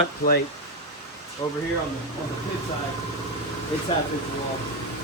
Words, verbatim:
Plate over here on the, on the pit side. It's half inch wall.